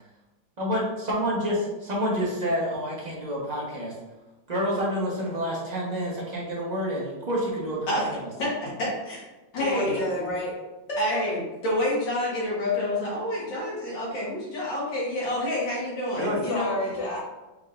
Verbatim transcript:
No, but someone just someone just said, "Oh, I can't do a podcast." Girls, I've been listening for the last ten minutes. I can't get a word in. Of course, you can do a podcast. Hey, right? Hey, the way John interrupted, I was like, "Oh wait, John. Okay, who's John? Okay, yeah. Oh hey, how you doing? You know,